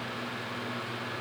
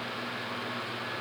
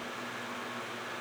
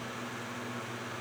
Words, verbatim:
(no speech)